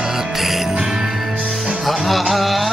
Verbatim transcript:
natin. Ah, ah, ah.